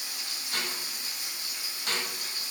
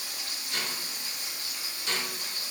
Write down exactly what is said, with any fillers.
(no speech)